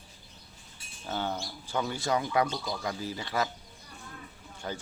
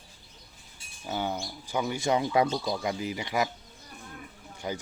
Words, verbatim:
ช่องนี้ช่องตามผู้ก่อการดีนะครับ